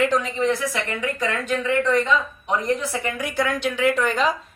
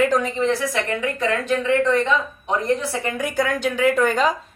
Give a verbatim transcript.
होने की वजह से सेकेंडरी करंट जनरेट होएगा और ये जो सेकेंडरी करंट जनरेट होएगा